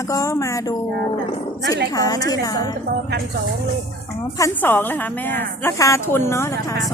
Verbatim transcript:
ก็มาดูสินค้าที่ร้านพันสองลูกอ๋อพันสองเลยค่ะแม่ราคาทุนเนาะราคา